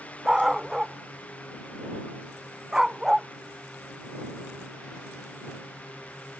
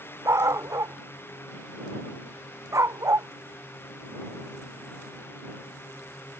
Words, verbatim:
(no speech)